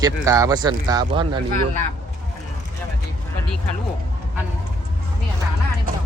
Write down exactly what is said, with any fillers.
เจ็บตาบ่สั่นตาบ่ทันอันนี้อยู่สวัสดีสวัสดีค่ะลูกอันนี่หลาล่านี่บ่